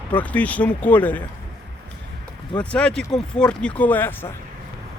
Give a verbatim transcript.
в практичному кольорі. двадцяті комфортні колеса.